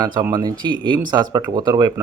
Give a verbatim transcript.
సంబంధించి AIIMS hospital ఉత్తర వైపున